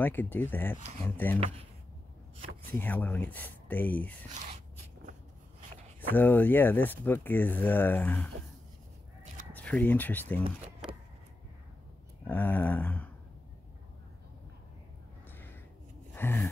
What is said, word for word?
I could do that and then see how well it stays. So yeah, this book is uh, it's pretty interesting. Uh,